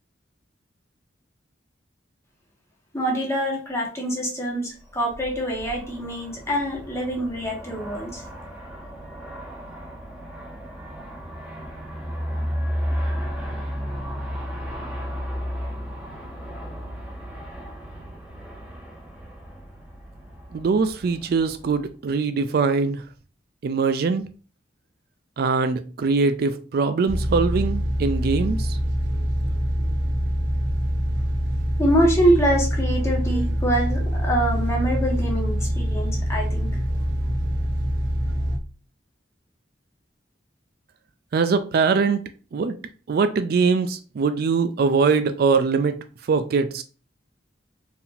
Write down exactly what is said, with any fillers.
Modular crafting systems, cooperative A I teammates, and living reactive worlds. Those features could redefine immersion and creative problem solving in games. Emotion plus creativity equals a memorable gaming experience, I think. As a parent, what what games would you avoid or limit for kids?